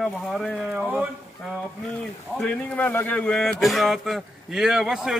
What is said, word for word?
बहा रहे हैं और अपनी ट्रेनिंग में लगे हुए हैं दिन रात। ये अवश्य